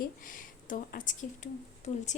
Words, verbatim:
তো আজকে একটু তুলছি।